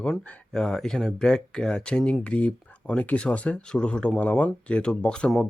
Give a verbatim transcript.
এখন এখানে break, changing grip অনেক কিছু আছে, ছোট ছোট মালামাল, যেহেতু বক্সের মধ্যে